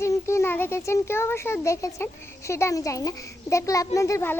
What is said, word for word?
কি না দেখেছেন, কেউ অবশ্য দেখেছেন সেটা আমি জানি না, দেখলে আপনাদের ভালো